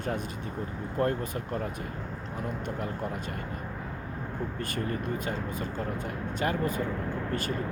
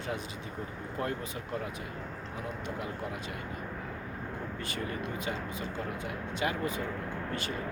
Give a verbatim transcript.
রাজনীতি করবি, কয় বছর করা যায়? অনন্তকাল করা যায় না, খুব বেশি হলে দুই চার বছর করা যায়, চার বছরও খুব বেশি হলে